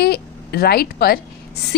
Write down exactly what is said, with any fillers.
right पर